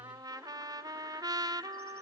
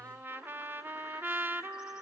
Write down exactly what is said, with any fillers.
(no speech)